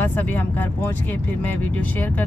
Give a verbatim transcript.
बस अभी हम घर पहुंच के फिर मैं वीडियो शेयर कर